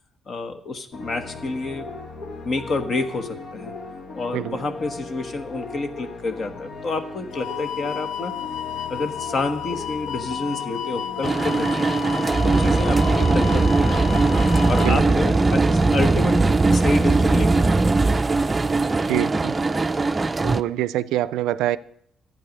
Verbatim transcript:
अ, उस मैच के लिए मेक और ब्रेक हो सकते हैं और बिल्कुल। वहाँ पे सिचुएशन उनके लिए क्लिक कर जाता है। तो आपको एक लगता है कि यार आप ना अगर शांति से डिसीजंस लेते हो, कल के लिए चीज़ें आपकी बेहतर होंगी और आप जो है अल्टीमेटली सही डिसीजन लेके जाओगे। जी। तो जैसा कि आपने बताया